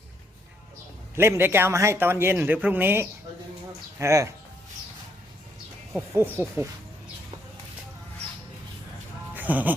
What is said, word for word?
เล่มเดี๋ยวแกเอามาให้ตอนเย็นหรือพรุ่งนี้เออโอ้โห